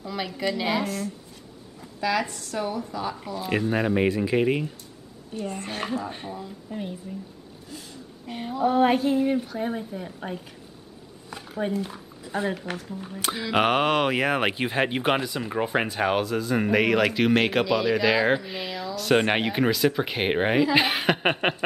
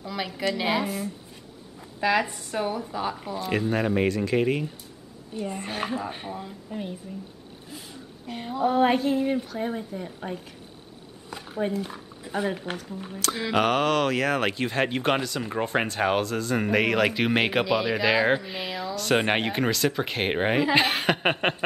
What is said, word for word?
Oh my goodness. Mm. That's so thoughtful. Isn't that amazing, Katie? Yeah. So thoughtful. Amazing. Oh, I can't even play with it like when other girls come over. Mm-hmm. Oh yeah, like you've had you've gone to some girlfriends' houses and they mm-hmm. like do makeup, makeup while they're there. So now you can reciprocate, right?